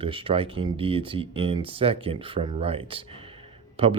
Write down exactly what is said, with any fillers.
the striking deity in second from rights. Public